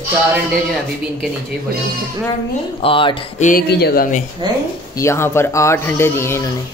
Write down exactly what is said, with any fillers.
चार अंडे जो अभी भी इनके नीचे ही पड़े हुए हैं। आठ एक ही जगह में, यहाँ पर आठ अंडे दिए इन्होंने।